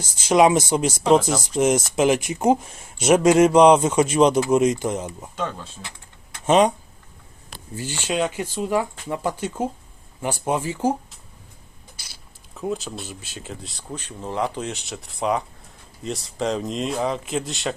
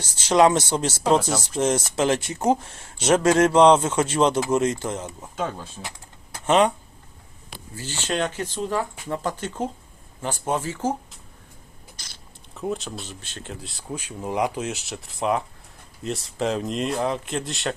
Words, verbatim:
strzelamy sobie z procy z, z peleciku, żeby ryba wychodziła do góry i to jadła. Tak właśnie. Ha? Widzicie jakie cuda na patyku? Na spławiku? Kurczę, może by się kiedyś skusił. No lato jeszcze trwa, jest w pełni, a kiedyś jak